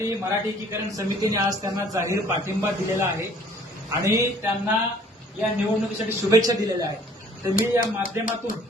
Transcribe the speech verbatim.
मराठी एकीकरण समितीने आज त्यांना जाहीर पाठिंबा दिलेला आहे आणि त्यांना या निवडणुकीसाठी शुभेच्छा दिलेल्या आहेत. तर मी या माध्यमातून